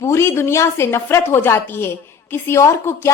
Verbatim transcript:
पूरी दुनिया से नफरत हो जाती है। किसी और को क्या